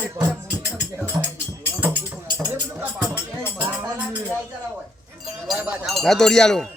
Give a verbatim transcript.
ના તોડી આલો